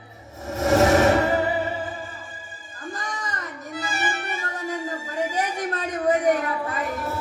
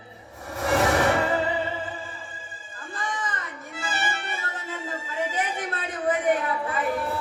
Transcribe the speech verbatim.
ಅಮ್ಮ, ನಿನ್ನ ಮಗನನ್ನು ಪರದೇಶಿ ಮಾಡಿ ಹೋದೆಯ ತಾಯಿ.